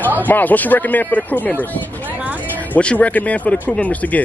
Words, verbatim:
Moms, what you recommend for the crew members? Huh? What you recommend for the crew members to get?